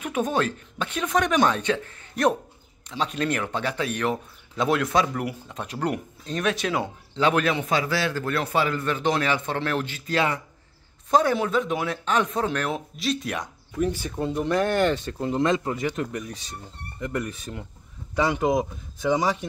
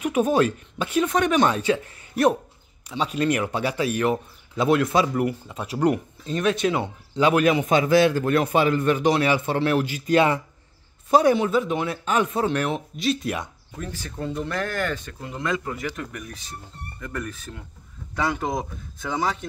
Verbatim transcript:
tutto voi. Ma chi lo farebbe mai? Cioè, io, la macchina è mia, l'ho pagata io, la voglio far blu, la faccio blu. E invece no, la vogliamo far verde, vogliamo fare il verdone Alfa Romeo G T A. Faremo il verdone Alfa Romeo G T A. Quindi secondo me, secondo me il progetto è bellissimo, è bellissimo. Tanto se la macchina